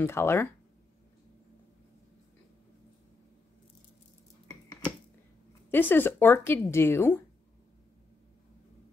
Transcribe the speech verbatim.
color. This is Orchid Dew.